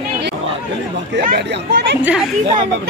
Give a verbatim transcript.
चलिए भाग के बैठ जा।